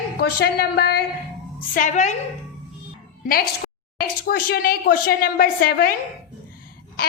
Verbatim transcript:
question number seven next next question है question number seven